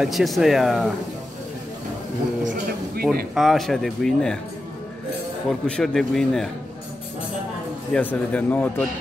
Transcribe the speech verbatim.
Acesta e așa de Guinea, porcușor de Guinea. Ia să vedem, nouă tot